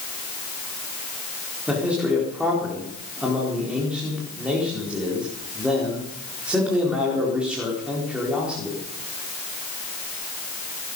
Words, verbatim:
The history of property among the ancient nations is, then, simply a matter of research and curiosity.